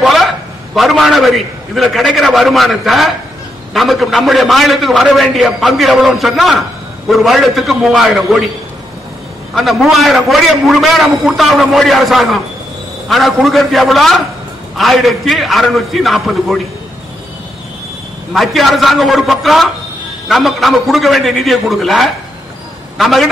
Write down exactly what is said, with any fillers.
போல வருமான வரி இதுல கிடைக்கிற வருமானத்தை நமக்கு நம்முடைய மாநிலத்துக்கு வர வேண்டிய பங்கு எவ்வளவுன்னு சொன்னா ஒரு வருடத்துக்கு மூவாயிரம் கோடி. அந்த மூவாயிரம் கோடியை முழுமையா நம்ம கொடுத்தா மோடி அரசாங்கம். ஆனா கொடுக்கறது எவ்வளவு? ஆயிரத்தி அறுநூத்தி நாற்பது கோடி. மத்திய அரசாங்கம் ஒரு பக்கம் நமக்கு நம்ம கொடுக்க வேண்டிய நிதியை கொடுக்கல. நம்ம